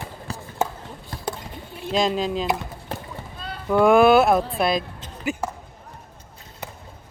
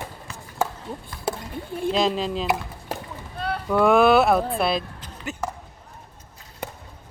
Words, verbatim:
Yan, yan, yan. Oh, outside.